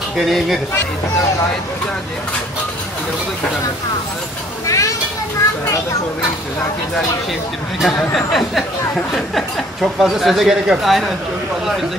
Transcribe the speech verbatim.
Geriye gelir. Gayet güzeldi. Bir de bu da güzel. Sonra da çorba getiriyor. Herkes her bir şey bitirmek. Çok fazla söze gerek yok. Aynen, çok fazla söze